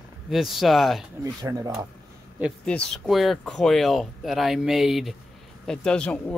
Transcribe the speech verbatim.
this, uh, let me turn it off. If this square coil that I made that doesn't work